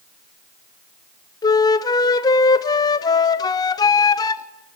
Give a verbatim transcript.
(no speech)